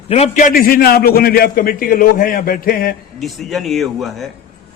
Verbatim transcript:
जनाब क्या डिसीजन आप लोगों ने लिया? आप कमेटी के लोग हैं यहाँ बैठे हैं, डिसीजन ये हुआ है